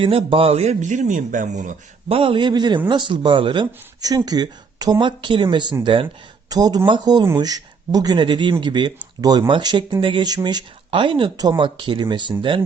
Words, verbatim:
bağlayabilir miyim ben bunu? Bağlayabilirim. Nasıl bağlarım? Çünkü tomak kelimesinden todmak olmuş. Bugüne dediğim gibi doymak şeklinde geçmiş. Aynı tomak kelimesinden